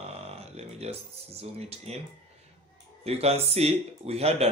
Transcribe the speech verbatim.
Uh, let me just zoom it in. You can see we had a